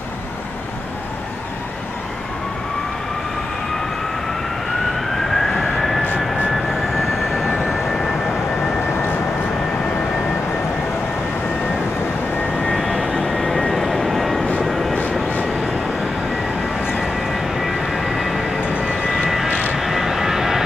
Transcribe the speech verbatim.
(no speech)